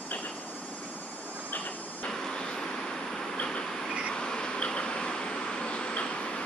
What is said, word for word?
(no speech)